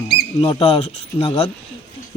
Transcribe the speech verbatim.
নটা নাগাদ